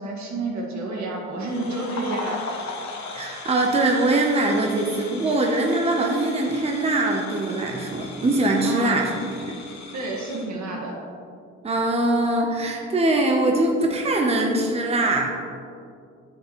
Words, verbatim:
在吃那个绝味鸭脖，就配这个。哦，对，我也买过几次，不过我觉得那个好像有点太辣了，对我来说。你喜欢吃辣是不啊，是？对，是挺辣的。哦，对，我就不太能吃辣。